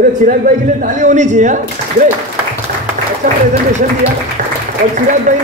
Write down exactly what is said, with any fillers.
चिराग भाई के लिए ताली होनी चाहिए। ग्रेट, अच्छा प्रेजेंटेशन दिया। और चिराग भाई